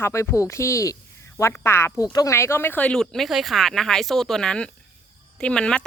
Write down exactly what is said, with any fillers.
เอาไปผูกที่วัดป่าผูกตรงไหนก็ไม่เคยหลุดไม่เคยขาดนะคะไอโซ่ตัวนั้นที่มันมัด